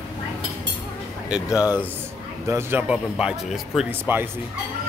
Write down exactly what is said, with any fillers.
it does does jump up and bite you. It's pretty spicy.